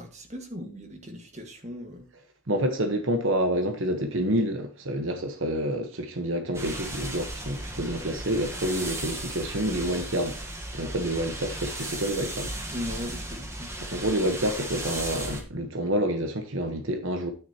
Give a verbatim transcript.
participer à ça ou il y a des qualifications euh, Mais en fait, ça dépend. Par, par exemple, les A T P mille, ça veut dire que ça serait euh, ceux qui sont directement qualifiés, c'est les joueurs qui sont plutôt bien classés. Et après, les qualifications, les wildcards. Et en fait, les wildcards, parce que c'est quoi les wildcards? Non, En gros, les wildcards, ça peut être un- le tournoi, l'organisation qui va inviter un jour.